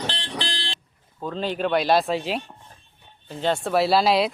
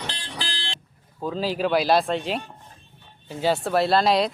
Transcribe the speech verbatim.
पूर्ण इकडे बैला असायचे, पण जास्त बैला नाहीत.